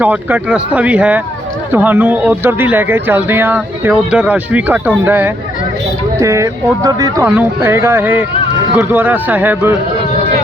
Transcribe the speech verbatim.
shortcut रास्ता भी है, ਤੁਹਾਨੂੰ ਉਧਰ ਦੀ ਲੈ ਕੇ ਚੱਲਦੇ ਆ ਤੇ ਉਧਰ ਰਸ਼ ਵੀ ਘੱਟ ਹੁੰਦਾ ਹੈ ਤੇ ਉਧਰ ਦੀ ਤੁਹਾਨੂੰ ਪਏਗਾ ਇਹ ਗੁਰਦੁਆਰਾ ਸਾਹਿਬ